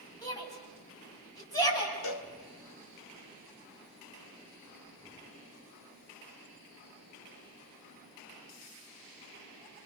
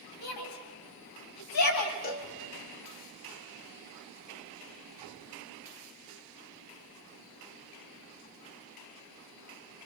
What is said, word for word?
Damn it! Damn it!